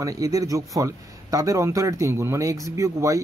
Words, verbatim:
মানে এদের যোগফল তাদের অন্তরের তিন গুণ, মানে এক্স বিয়োগ ওয়াই